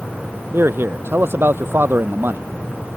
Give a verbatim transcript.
Here, here, tell us about your father and the money.